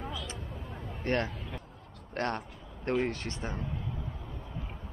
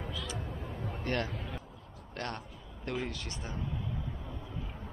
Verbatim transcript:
Yeah. Ja, to uvidíš čistá.